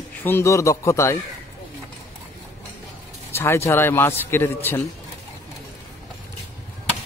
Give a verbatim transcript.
সুন্দর দক্ষতায় ছাই ছাড়াই মাছ কেটে দিচ্ছেন।